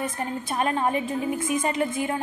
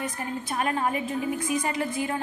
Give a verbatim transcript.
కానీ మీకు చాలా నాలెడ్జ్ ఉండి మీకు సీసాట్లో జీరో